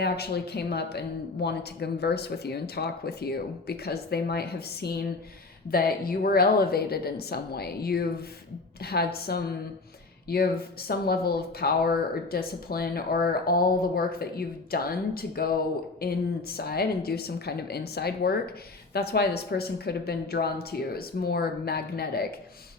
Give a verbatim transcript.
They actually came up and wanted to converse with you and talk with you because they might have seen that you were elevated in some way. You've had some, you have some level of power or discipline, or all the work that you've done to go inside and do some kind of inside work. That's why this person could have been drawn to you. It's more magnetic.